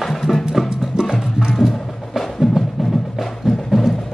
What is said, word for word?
(no speech)